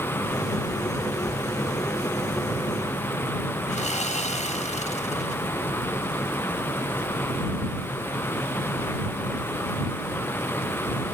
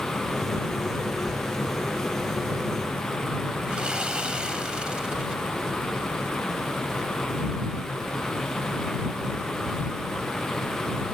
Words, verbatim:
(no speech)